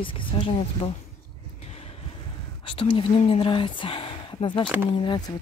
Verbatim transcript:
Саженец был. Что мне в нем не нравится? Однозначно мне не нравится вот